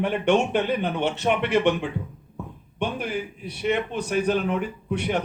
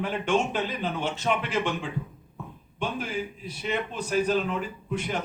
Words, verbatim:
ಆಮೇಲೆ ಡೌಟ್ ಅಲ್ಲಿ ನಾನು ವರ್ಕ್ಶಾಪಿಗೆ ಬಂದ್ಬಿಟ್ರು. ಬಂದು ಈ ಶೇಪು ಸೈಜ್ ಎಲ್ಲ ನೋಡಿ ಖುಷಿ ಆದ.